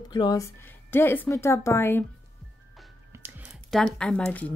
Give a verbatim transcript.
Gloss, der ist mit dabei. Dann einmal die